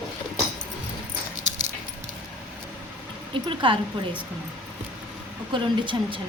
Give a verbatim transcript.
ఇప్పుడు కారం పొడి వేసుకున్నాం, ఒక రెండు చెంచాలు.